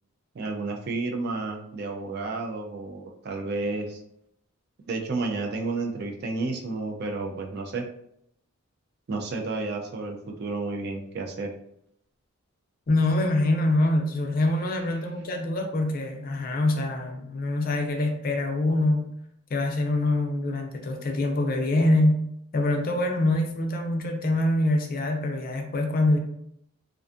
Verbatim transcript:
en alguna firma de abogados o tal vez, de hecho mañana tengo una entrevista en Istmo, pero pues no sé, no sé todavía sobre el futuro muy bien qué hacer. No, me imagino, ¿no? Surge uno de pronto muchas dudas porque, ajá, o sea, uno no sabe qué le espera a uno, qué va a hacer uno durante todo este tiempo que viene. De pronto, bueno, uno disfruta mucho el tema de la universidad, pero ya después cuando